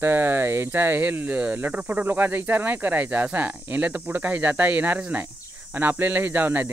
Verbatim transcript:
तर यांचा हे लटर फटर लोकांचा विचार नाही करायचा, असा यांना तर पुढं काही जाता येणारच नाही आणि आपल्यालाही जाऊ नाही